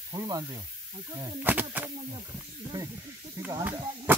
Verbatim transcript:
보이면 안 돼요. 네. 그러니까 앉아.